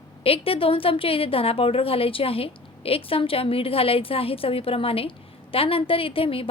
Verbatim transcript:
एक ते दोन चमचे इथे धना पावडर घालायची आहे. एक चमचा मीठ घालायचं आहे चवीप्रमाणे. त्यानंतर इथे मी